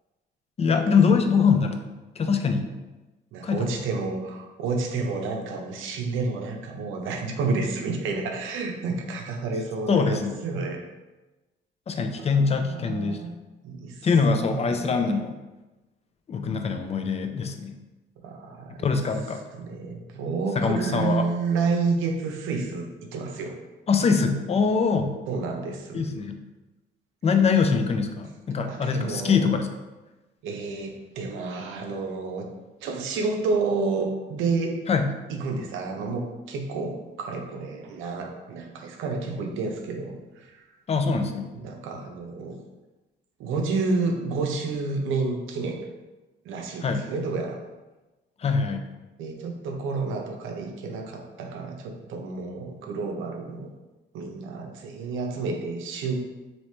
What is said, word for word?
いや、でもどうし、どうなんだろう。今日確かになんか落書いてあるわ。ちても、落ちてもなんかもう死んでもなんかもう大丈夫ですみたいな、なんか書かされそうな感じでそうですね。すよね。確かに危険っちゃ危険でしたね。いいっっていうのがそう、アイスランドの僕の中でも思い出ですね。わ。どうですかなんか、いいっすね。坂僕、本さんは。来月スイス行きますよ。あ、スイス。おお、そうなんです。いいですね。何、何をしに行くんですかなんか、あれですかスキーとかですか？えー、では、あの、ちょっと仕事ではい。行くんです。あの、もう結構、かれこれ、な、何回ですかね、結構行ってんすけど、あ、そうなんですね。なんか、あの、ごじゅうごしゅうねん記念らしいんはい。ですよね、どうやら。はいはいはい。で、ちょっとコロナとかで行けなかったから、ちょっともう、グローバルのみんな全員集めて、